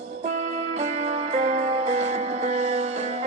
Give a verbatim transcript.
(no speech)